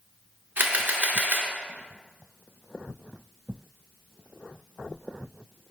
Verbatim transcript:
(no speech)